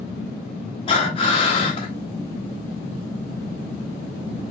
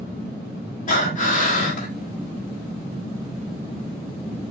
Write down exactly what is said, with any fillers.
(no speech)